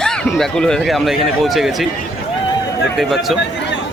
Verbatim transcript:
ব্যাকুল হয়ে থাকে আমরা এখানে পৌঁছে গেছি, দেখতেই পাচ্ছ।